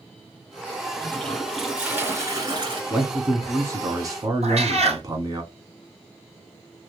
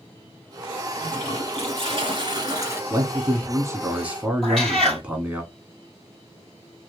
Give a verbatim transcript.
Life within Pellucidar is far younger than Pomnia.